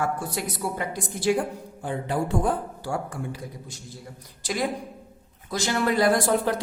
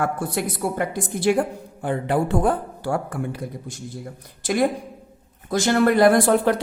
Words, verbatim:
आप खुद से इसको प्रैक्टिस कीजिएगा और डाउट होगा तो आप कमेंट करके पूछ लीजिएगा। चलिए क्वेश्चन नंबर इलेवन सॉल्व करते हैं।